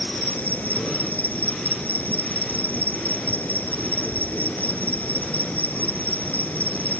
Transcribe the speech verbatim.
(no speech)